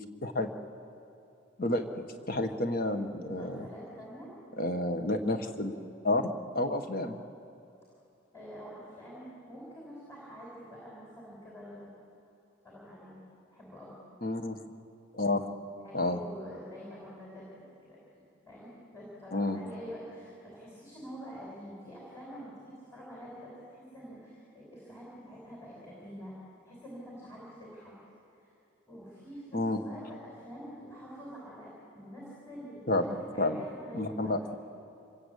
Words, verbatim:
دي حاجة. لأ في حاجات تانية آآ آآ ن نفس ال آه، أو أفلام. آآ أفلام ممكن أفتح عادي بقى مثلًا كده أتفرّج عليه، باحبه أوي. إمم، آه، آه. باحبه زي ما كنت كده يعني فاهم، بتتفرّج إمم. عليه ما تحسّيش إن هو بقى قديم، في أفلام لمّا تيجي تتفرّج عليها دلوقتي تحس إن الإفيهات بتاعتها بقت قديمة، تحس إن أنت مش عارف تضحك، وفي في نفس الوقت إمم. أفلام بتحافظ على نفس ال فعلًا، الإفيهات فعلًا. بتاعتها لغاية دلوقتي.